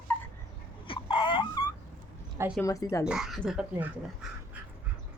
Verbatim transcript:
अशी मस्ती चालू आहे, झोपत नाही तुला.